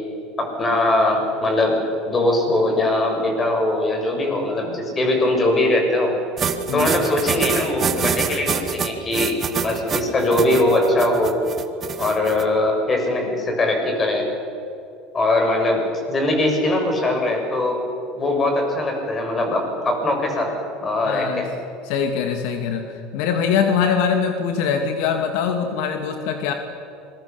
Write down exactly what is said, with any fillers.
अपना मतलब दोस्त हो या बेटा हो या जो भी हो मतलब जिसके भी तुम जो भी रहते हो, तो मतलब सोचेंगे ही ना वो बर्थडे के लिए सोचेंगे कि बस इसका जो भी हो अच्छा हो और अ, कैसे न कैसे तरक्की करे और मतलब ज़िंदगी इसकी ना खुशहाल रहे, तो वो बहुत अच्छा लगता है मतलब अप, अपनों के साथ अ, रह हाँ, के। सही कह रहे, सही कह रहे हो। मेरे भैया तुम्हारे बारे में पूछ रहे थे कि और बताओ कि तुम्हारे दोस्त का क्या